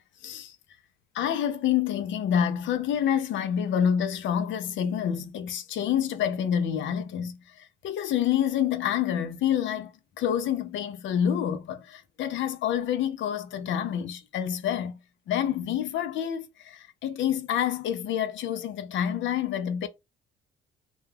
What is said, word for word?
I have been thinking that forgiveness might be one of the strongest signals exchanged between the realities because releasing the anger feel like closing a painful loop that has already caused the damage elsewhere. When we forgive, it is as if we are choosing the timeline where the